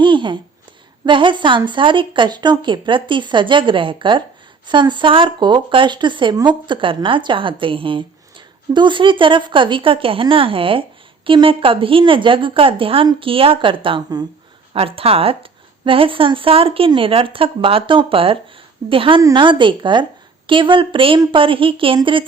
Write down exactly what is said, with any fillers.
नहीं है। वह सांसारिक कष्टों के प्रति सजग रहकर संसार को कष्ट से मुक्त करना चाहते हैं। दूसरी तरफ कवि का कहना है कि मैं कभी न जग का ध्यान किया करता हूँ, अर्थात वह संसार के निरर्थक बातों पर ध्यान न देकर केवल प्रेम पर ही केंद्रित